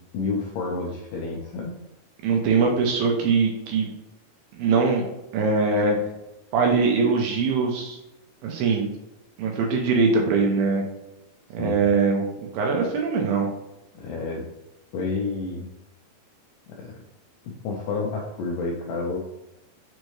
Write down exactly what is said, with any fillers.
mil formas diferentes, sabe? Não tem uma pessoa que, que não é, fale elogios, assim, uma torta direita pra ele, né? Sim. É, o cara era fenomenal. É, foi um ponto fora da curva aí, cara.